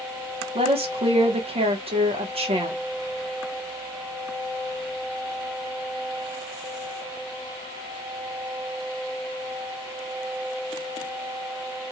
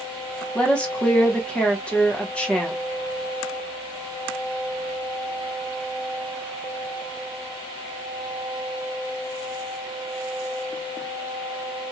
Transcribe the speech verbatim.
Let us clear the character of Champ.